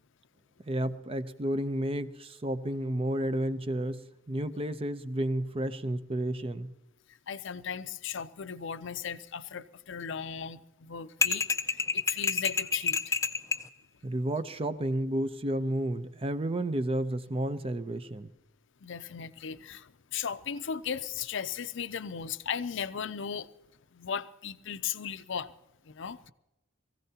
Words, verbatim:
Yep, exploring makes shopping more adventurous. New places bring fresh inspiration. I sometimes shop to reward myself after after a long work week. It feels like a treat. Reward shopping boosts your mood. Everyone deserves a small celebration. Definitely. Shopping for gifts stresses me the most. I never know what people truly want, you know?